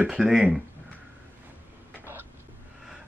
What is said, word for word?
Plane.